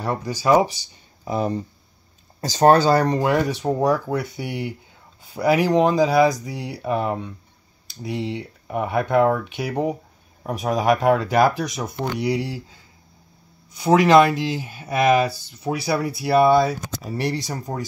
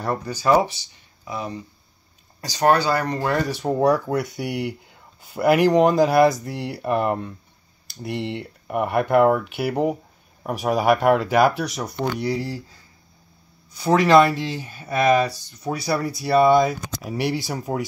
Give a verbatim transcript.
I hope this helps. Um, as far as I'm aware, this will work with the anyone that has the um, the uh, high-powered cable. I'm sorry, the high-powered adapter. So forty eighty, forty ninety, uh, forty seventy Ti, and maybe some forty